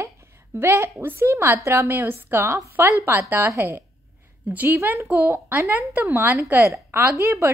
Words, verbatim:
वह उसी मात्रा में उसका फल पाता है। जीवन को अनंत मानकर आगे बढ़